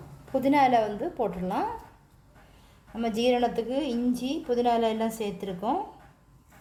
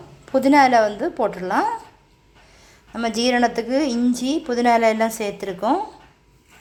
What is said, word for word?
புதினா இலை வந்து போட்டுடலாம். நம்ம ஜீரணத்துக்கு இஞ்சி புதினா இலை எல்லாம் சேர்த்துருக்கோம்.